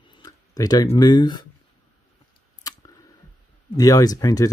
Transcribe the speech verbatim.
They don't move. The eyes are painted